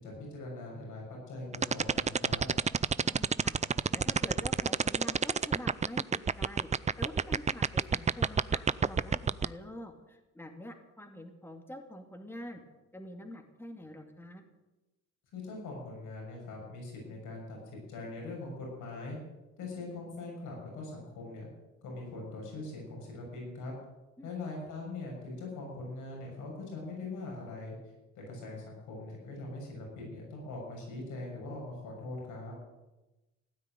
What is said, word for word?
จะพิจารณาในรายปัจจัยประกอบและถ้าเกิดเจ้าของสำนักต้นฉบับไม่ติดใจหรือว่าการขาดเป็นสังคมมองว่าเป็นการลอกแบบเนี้ยความเห็นของเจ้าของผลงานจะมีน้ำหนักแค่ไหนหรอคะคือเจ้าของผลงานเนี่ยครับมีสิทธิ์ในการตัดสินใจในเรื่องของกฎหมายแต่เสียงของแฟนคลับแล้วก็สังคมเนี่ยก็มีผลต่อชื่อเสียงของศิลปินครับอืมและหลายครั้งเนี่ยถึงเจ้าของผลงานเนี่ยเขาก็จะไม่ได้ว่าอะไรแต่กระแสสังคมเนี่ยก็ทำให้ศิลปินเนี่ยต้องออกมาชี้แจงหรือว่าออกมาขอโทษครับ